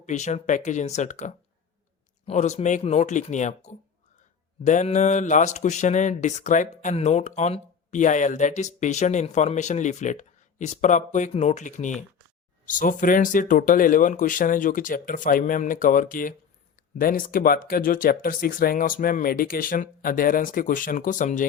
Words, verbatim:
Patient package insert का, और उसमें एक नोट लिखनी है आपको। देन लास्ट क्वेश्चन है describe and note on P I L, that is patient information leaflet. इस पर आपको एक नोट लिखनी है। सो so फ्रेंड्स, ये टोटल इलेवन क्वेश्चन है जो कि चैप्टर फाइव में हमने कवर किए। देन इसके बाद का जो चैप्टर सिक्स रहेगा उसमें हम मेडिकेशन अधेरेंस के क्वेश्चन को समझेंगे।